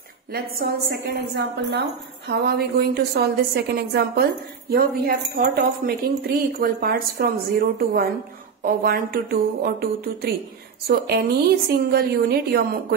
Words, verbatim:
Let's solve second example now. How are we going to solve this second example? Here we have thought of making three equal parts from zero to one or one to two or two to three. So any single unit you are